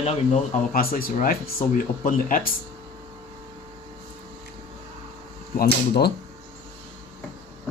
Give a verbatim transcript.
Now we know our parcel is arrived, so we open the apps to unlock the door.